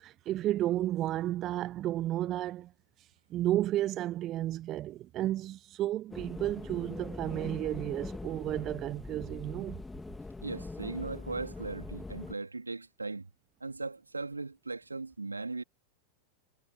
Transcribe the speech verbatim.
If you don't want that, don't know that, no feels empty and scary. And so people choose the familiar yes over the confusing no. Yes, saying no requires clarity. Like clarity takes time, and self self reflections many